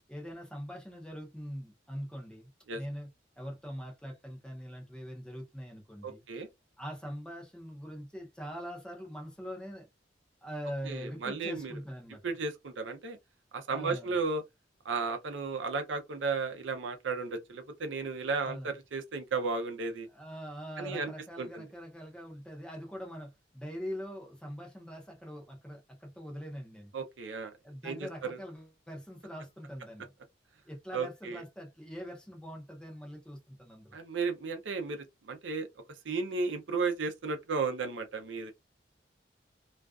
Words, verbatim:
ఏదైనా సంభాషణ జరుగుతుంది అనుకోండి. యెస్. నేను ఎవరితో మాట్లాడటం కానీ ఇలాంటివి ఏవైనా జరుగుతున్నాయనుకోండి. ఓకే. ఆ సంభాషణ గురించి చాలా సార్లు మనసులోనే ఓకే. ఆహ్, రిపీట్ మళ్ళీ మీరు చేసుకుంటాననమాట. రిపీట్ చేసుకుంటారు. అంటే ఆ ఆ! సంభాషణలో ఆహ్, అతను అలా కాకుండా ఇలా మాట్లాడుండొచ్చు. లేకపోతే నేను ఇలా ఆ! ఆన్సర్ చేస్తే ఇంకా బాగుండేది ఆ! ఆ! అని రకరకాలుగా, అనిపిస్తుంటుంది. రకరకాలుగా ఉంటది. అది కూడా మనం డైరీలో సంభాషణ రాసి అక్కడ అక్కడ అక్కడితో వదిలేయనండి నేను. ఓకే. ఆ! ఏం దాంట్లో చేస్తారు? రకరకాల వెర్షన్స్ రాస్తుంటాను దాన్ని. ఎట్లా ఓకే. వెర్షన్ రాస్తే అట్లా ఏ వెర్షన్ బావుంటది అని మళ్ళీ చూస్తుంటాను అందులో. అండ్ మీరు మీ అంటే మీరు అంటే ఒక సీన్‌ని ఇంప్రూవైజ్ చేస్తున్నట్టుగా ఉందన్నమాట మీది.